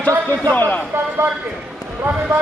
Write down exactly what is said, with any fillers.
Czas kontrola.